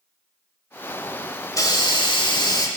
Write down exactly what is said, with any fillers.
(no speech)